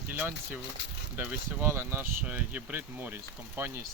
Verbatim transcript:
ділянці, де висівали наш гібрид Моріс компанії